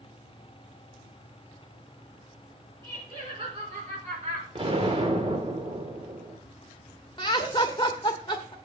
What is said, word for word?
(no speech)